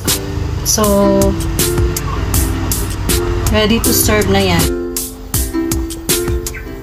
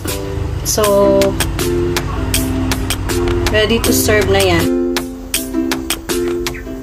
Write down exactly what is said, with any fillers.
So, ready to serve na yan.